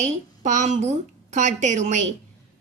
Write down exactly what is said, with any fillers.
பாம்பு, காட்டெருமை.